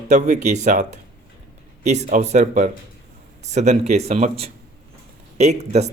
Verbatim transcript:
वक्तव्य के साथ इस अवसर पर सदन के समक्ष एक दस्त